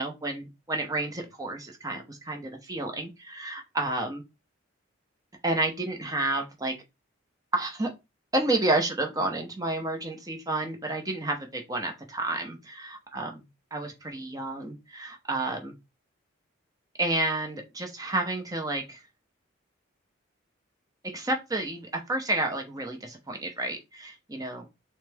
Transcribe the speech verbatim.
know, when when it rains, it pours is kind of was kind of the feeling. Um, and I didn't have like, and maybe I should have gone into my emergency fund, but I didn't have a big one at the time. Um, I was pretty young, um, and just having to like accept the. At first, I got like really disappointed, right? You know,